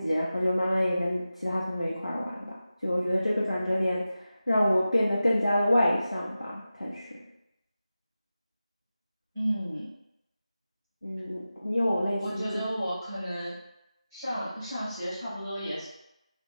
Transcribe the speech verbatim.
然后就慢慢也跟其他同学一块玩吧。就我觉得这个转折点让我变得更加的外向吧，开始。嗯。嗯，你有类似？我觉得我可能上上学差不多也